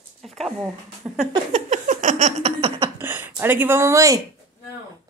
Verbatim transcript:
Vai ficar bom. Olha aqui pra mamãe. Não.